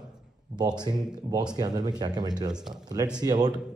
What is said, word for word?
Boxing box के अंदर में क्या क्या मटेरियल्स था। तो लेट्स सी अबाउट